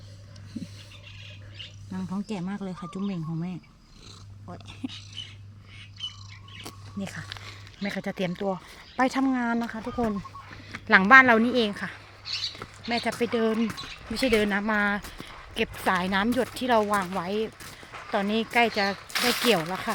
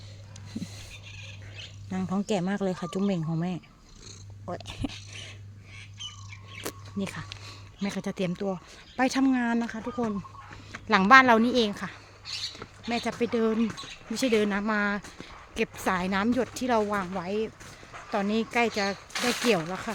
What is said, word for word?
นางท้องแก่มากเลยค่ะจุ๊มเหม่งของแม่โอ้ยนี่ค่ะแม่ก็จะเตรียมตัวไปทำงานนะคะทุกคนหลังบ้านเรานี่เองค่ะแม่จะไปเดินไม่ใช่เดินนะมาเก็บสายน้ำหยดที่เราวางไว้ตอนนี้ใกล้จะได้เกี่ยวแล้วค่ะ